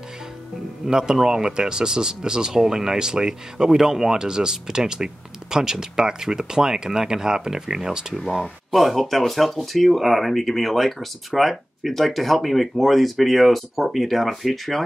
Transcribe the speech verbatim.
nothing wrong with this. This is this is holding nicely. What we don't want is this potentially punching back through the plank, and that can happen if your nail's too long. Well, I hope that was helpful to you. Uh, maybe give me a like or a subscribe. If you'd like to help me make more of these videos, support me down on Patreon.